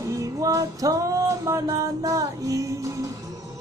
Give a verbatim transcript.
이와 더 만한 나이